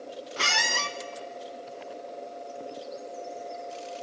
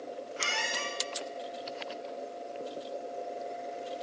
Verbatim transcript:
(no speech)